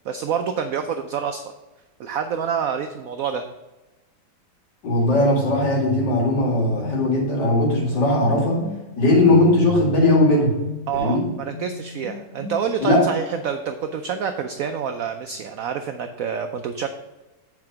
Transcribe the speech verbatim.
بس برضه كان بياخد انذار اصلا لحد ما انا قريت الموضوع ده. والله انا بصراحه يعني دي معلومه حلوه جدا، انا ما كنتش بصراحه اعرفها لاني ما كنتش واخد بالي قوي منها. اه فاهمني؟ ما ركزتش فيها. انت قول لي طيب، لا. صحيح انت انت كنت بتشجع كريستيانو ولا ميسي؟ انا عارف انك آه، كنت بتشجع.